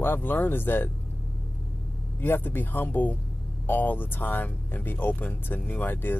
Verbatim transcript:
what I've learned is that you have to be humble all the time and be open to new ideas.